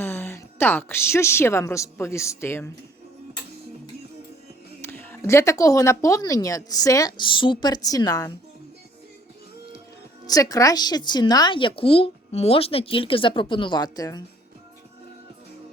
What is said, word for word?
Так, що ще вам розповісти? Для такого наповнення це супер ціна. Це краща ціна, яку можна тільки запропонувати.